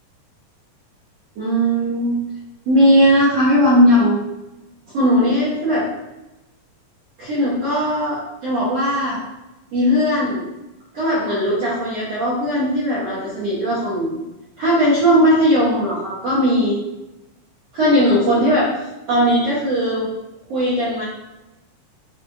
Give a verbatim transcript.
อืมมีนะคะพี่บอลอย่างของหนูนี่คือแบบคือหนูก็จะบอกว่ามีเพื่อนก็แบบเหมือนรู้จักคนเยอะแต่ว่าเพื่อนที่แบบเราจะสนิทด้วยของหนูถ้าเป็นช่วงมัธยมเหรอคะก็มีเพื่อนอยู่หนึ่งคนที่แบบตอนนี้ก็คือคุยกันมา